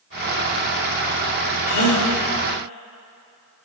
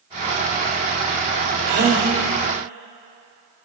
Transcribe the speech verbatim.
(no speech)